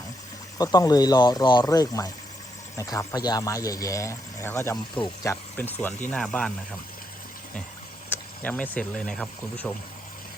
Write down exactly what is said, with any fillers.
ก็ต้องเลยรอรอเลิกใหม่นะครับพญาไม้แย่ๆนะครับก็จะปลูกจัดเป็นสวนที่หน้าบ้านนะครับยังไม่เสร็จเลยนะครับคุณผู้ชม